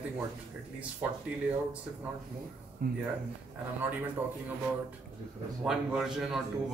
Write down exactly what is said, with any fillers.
I think what, at least forty layouts, if not more. Mm. Yeah, and I'm not even talking about one version or two